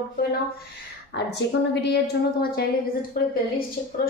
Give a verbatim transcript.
করে নাও। আর যে কোনো ভিডিওর জন্য তোমার চ্যানেলে ভিজিট করে প্লেলিস্ট চেক করো,